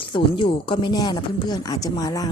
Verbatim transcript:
ศูนย์อยู่ก็ไม่แน่นะเพื่อนๆอาจจะมาล่าง